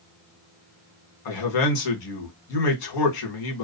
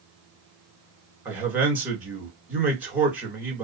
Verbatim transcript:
I have answered you. You may torture me, but